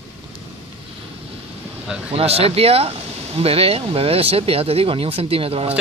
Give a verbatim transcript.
Una sepia, un bebé, un bebé de sepia, te digo, ni un centímetro a la